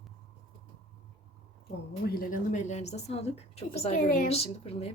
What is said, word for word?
Oo, Hilal Hanım ellerinize sağlık. Çok güzel görünüyor. Şimdi fırınlayayım.